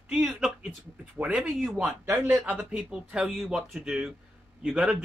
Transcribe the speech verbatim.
Do you look? It's it's whatever you want. Don't let other people tell you what to do. You got to